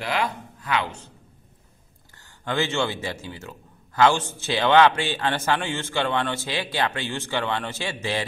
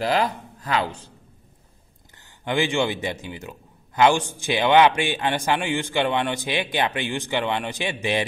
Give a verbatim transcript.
The house. હવે જુઓ વિદ્યાર્થી મિત્રો, હાઉસ છે. હવે આપણે આનો શાનો યુઝ કરવાનો છે કે આપણે યુઝ કરવાનો છે ધેર